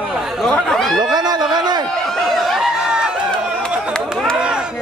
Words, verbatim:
लोगाना लोगाना